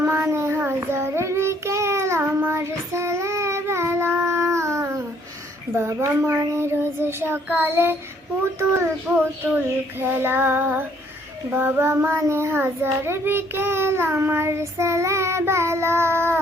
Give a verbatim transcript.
মানে হাজার বিকেল আমার ছেলেবেলা, বাবা মানে রোজ সকালে পুতুল পুতুল খেলা। বাবা মানে হাজার বিকেল আমার ছেলেবেলা।